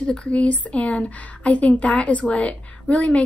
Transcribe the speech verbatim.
to the crease, and I think that is what really makes